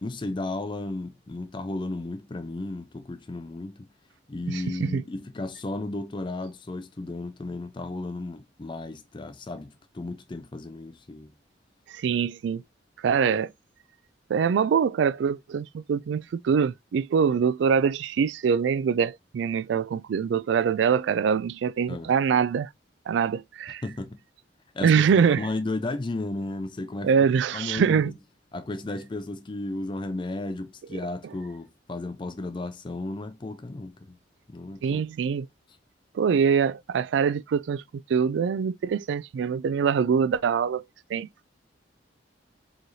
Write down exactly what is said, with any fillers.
não sei, dar aula não tá rolando muito para mim, não tô curtindo muito. E, e ficar só no doutorado, só estudando também não tá rolando mais, tá? Sabe? Tipo, tô muito tempo fazendo isso e... Sim, sim. Cara, é uma boa, cara. Produção de conteúdo tem muito futuro. E, pô, o doutorado é difícil. Eu lembro da minha mãe tava concluindo o doutorado dela, cara. Ela não tinha tempo pra Ah. nada. Pra nada. É, as pessoas estão aí doidadinha, né? Não sei como é que foi É, com a sua mãe, não, mas a quantidade de pessoas que usam remédio psiquiátrico fazendo pós-graduação não é pouca, não, cara. Não é sim, pouca. sim. Pô, e a- essa área de produção de conteúdo é muito interessante. Minha mãe também largou da aula há muito tempo.